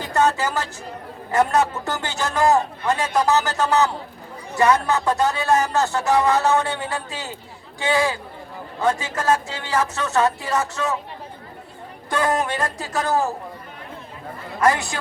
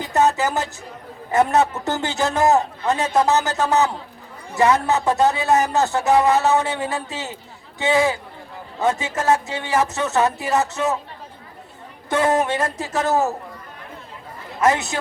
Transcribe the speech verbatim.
પિતા તેમજ એમના કુટુંબીજનો અને તમામે તમામ જાનમાં પધારેલા એમના સગાવાલાઓને વિનંતી કે અડધી કલાક જેવી આપશો, શાંતિ રાખશો. તો હું વિનંતી કરું આયુષ્ય